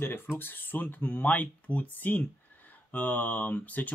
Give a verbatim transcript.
de reflux sunt mai puțin, să zicem,